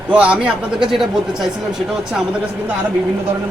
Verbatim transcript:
তো আমি আপনাদের কাছে যেটা বলতে চাইছিলাম সেটা হচ্ছে আমাদের কাছে কিন্তু আরো বিভিন্ন ধরনের